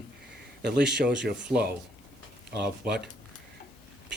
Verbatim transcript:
at least shows you a flow of what